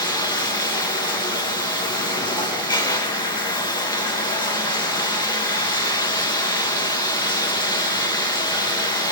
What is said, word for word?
(no speech)